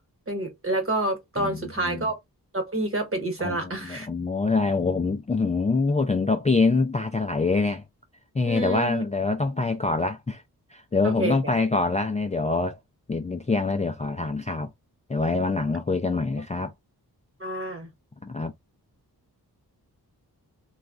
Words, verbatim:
เป็น แล้วก็ตอือนสุดท้ายก็ ม Dobby ก็เป็นอิสระ อ๋อ อ๋อ ใช่ โอ้โฮ ผม อื้อฮือ พูดถึง Dobby นี่น้ำตาจะไหลเลยเนี่ย เอ๊ อืแต่ว่า ม เดี๋ยวเราต้องไปก่อนแล้ว เดี๋ยวโอเคคผมต้องไป่ะ ก่อนแล้วเนี่ย เดี๋ยว เดี๋ยวนี้เที่ยงแล้ว เดี๋ยวขอทานข้าว เดี๋ยวไว้วันหลังมาคุยกันใหม่นะครับ ค่ะ ครับ